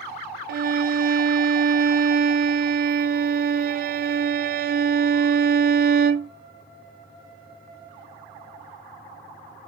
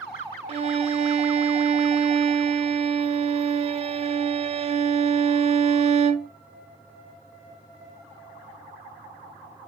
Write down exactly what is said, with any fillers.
(no speech)